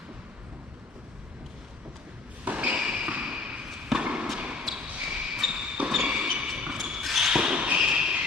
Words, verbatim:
(no speech)